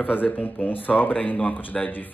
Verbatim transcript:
Para fazer pompom sobra ainda uma quantidade de